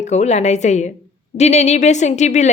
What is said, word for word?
खौ लानाय जायो। दिनैनि बे सोंथि बिलाइ